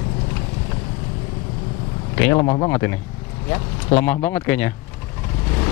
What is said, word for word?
Kayaknya lemah banget ini. Ya? Lemah banget kayaknya.